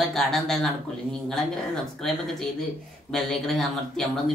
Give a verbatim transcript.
കാണാൻ എന്തായാലും നടക്കില്ല. നിങ്ങളെങ്ങനെ സബ്സ്ക്രൈബ് ഒക്കെ ചെയ്ത് ബെല്ലൈക്കൺ അമർത്തി നമ്മളൊന്ന്